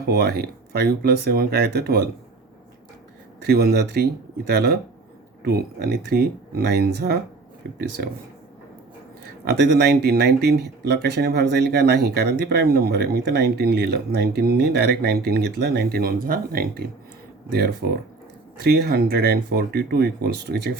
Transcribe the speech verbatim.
हो आहे. Five plus seven काय येतं ट्वेल्व. थ्री वन जा थ्री, इथं आलं टू आणि थ्री नाईन जा फिफ्टी सेवन. आता इथं नाईन्टीन नाईन्टीनला कशाने भाग जाईल का नाही, कारण ती प्राईम नंबर आहे. मी इथं नाईन्टीन लिहिलं, नाईन्टीनने डायरेक्ट नाईन्टीन घेतलं, नाईन्टीन वन जा nineteen. There four three hundred and forty two equals to, याचे